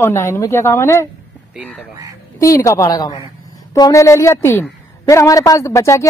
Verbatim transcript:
और नाइन में क्या कॉमन है? तीन का तीन का पहाड़ा कॉमन है, तो हमने ले लिया तीन। फिर हमारे पास बचा क्या?